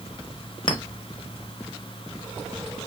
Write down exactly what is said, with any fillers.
(no speech)